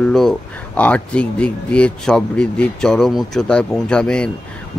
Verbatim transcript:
আর্থিক দিক দিয়ে সমৃদ্ধির চরম উচ্চতায় পৌঁছাবেন।